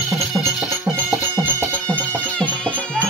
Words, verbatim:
(no speech)